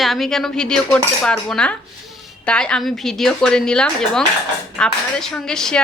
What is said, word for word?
আমি কেন ভিডিও করতে পারবো না, তাই আমি ভিডিও করে নিলাম এবং আপনাদের সঙ্গে শেয়ার